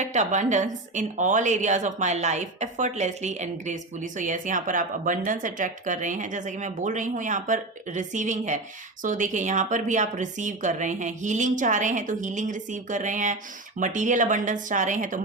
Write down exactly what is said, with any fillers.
abundance in all areas of my life effortlessly and gracefully. So yes, यहाँ पर आप abundance attract कर रहे हैं. जैसा कि मैं बोल रही हूँ, यहाँ पर receiving है. So देखिए यहाँ पर भी आप receive कर रहे हैं. healing चाह रहे हैं तो healing receive कर रहे हैं. material abundance चाह रहे हैं तो